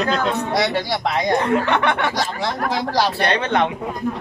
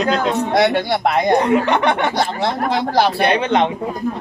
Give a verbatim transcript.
Ê, đừng làm bậy à. Mít lòng lắm, không phải mít lòng. Dễ mít lòng.